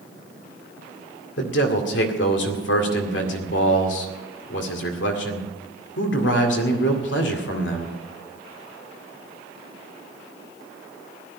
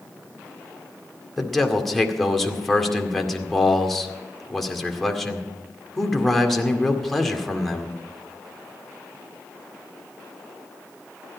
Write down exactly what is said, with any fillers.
"The devil take those who first invented balls," was his reflection. "Who derives any real pleasure from them?"